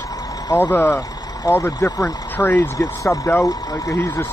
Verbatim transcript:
all the all the different trades get subbed out. Like he's just